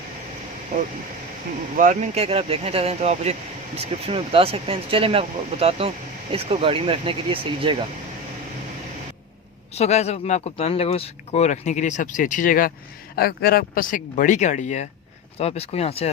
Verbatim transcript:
और वार्मिंग के अगर आप देखना चाहते हैं तो आप मुझे डिस्क्रिप्शन में बता सकते हैं। तो चले मैं आपको बताता हूँ इसको गाड़ी में रखने के लिए सही जगह। सो गाइस अब मैं आपको बताने लगा इसको रखने के लिए सबसे अच्छी जगह। अगर आपके पास एक बड़ी गाड़ी है तो आप इसको यहाँ से